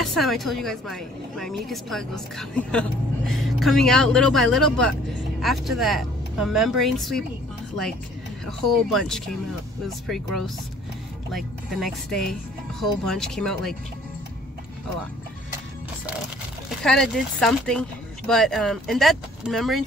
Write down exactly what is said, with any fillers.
Last time I told you guys my, my mucus plug was coming out, coming out little by little, but after that a membrane sweep, like a whole bunch came out. It was pretty gross. Like the next day, a whole bunch came out, like a lot. So it kind of did something, but um, and that membrane